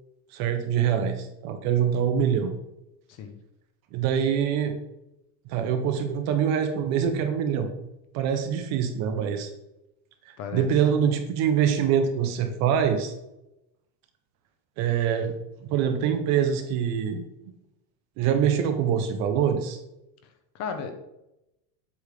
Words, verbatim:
certo? De reais. Ela quer juntar um milhão. Sim. E daí, tá, eu consigo juntar mil reais por mês, eu quero um milhão. Parece difícil, né? Mas Parece. dependendo do tipo de investimento que você faz, por exemplo, tem empresas que já mexeram com bolsa de valores. Cara,